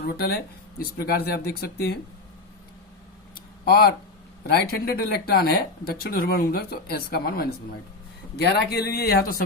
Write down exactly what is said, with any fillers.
Total है, इस प्रकार से आप देख सकते हैं। और राइट हैंडेड इलेक्ट्रॉन है दक्षिण ध्रुव, तो एस का मान माइनस वन बाई टू। ग्यारह के लिए यहाँ तो